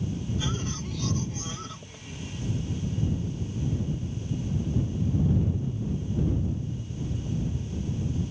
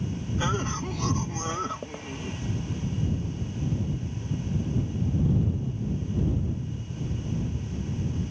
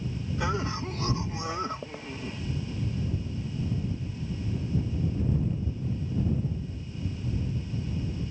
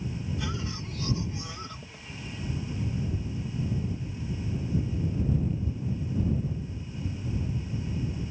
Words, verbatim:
(no speech)